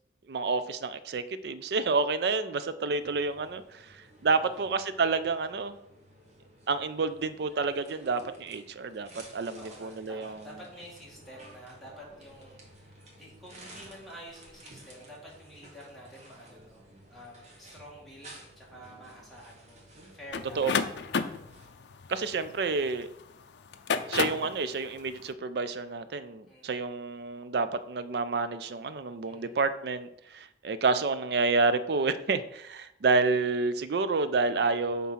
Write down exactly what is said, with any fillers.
Yung mga office ng executives, eh, okey na yun basta tuloy-tuloy yung ano. Dapat po kasi talagang ano, ang involved din po talaga diyan dapat yung H R, dapat alam din po Oo, nila tama. yung Dapat may system na dapat yung di kung hindi man maayos yung system, dapat yung leader natin maano 'no, um, strong-willed tsaka maaasahan mo, fair totoo po. na Kasi siyempre siya yung ano, eh, siya yung immediate supervisor natin. Siya yung mm. dapat nagma-manage nung ano, nung buong department. Eh, kaso ang nangyayari po, eh, dahil siguro dahil ayaw